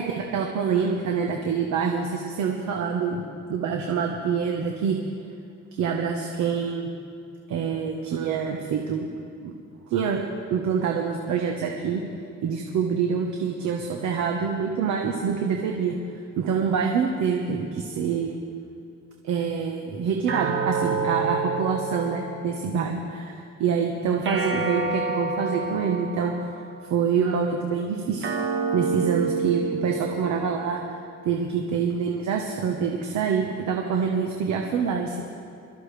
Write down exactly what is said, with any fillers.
teve aquela polêmica, né, daquele bairro, não sei se você ouviu falar do, do bairro chamado Pinheiros aqui, que a Braskem é, tinha feito, tinha implantado alguns projetos aqui e descobriram que tinham soterrado muito mais do que deveria. Então um bairro inteiro teve que ser é, retirado, assim, a, a população, né, desse bairro. E aí estão fazendo, ver o que é que vão fazer com ele. Então foi um momento bem difícil nesses anos que o pessoal que morava lá teve que ter indenização, teve que sair, porque estava correndo risco de afundar esse